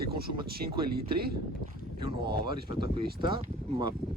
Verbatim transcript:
che consuma cinque litri, più nuova rispetto a questa, ma